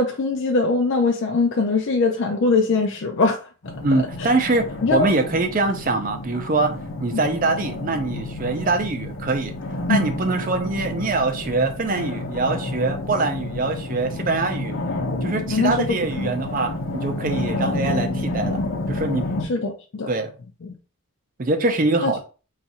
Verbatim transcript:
冲击的哦，那我想可能是一个残酷的现实吧。嗯，但是我们也可以这样想嘛，比如说你在意大利，那你学意大利语可以，那你不能说你也你也要学芬兰语，也要学波兰语，也要学西班牙语，就是其他的这些语言的话，你就可以让 A I 来替代了，就说你是的，是的，对，我觉得这是一个好